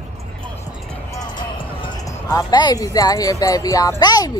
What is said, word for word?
Our babies out here, baby. Our babies.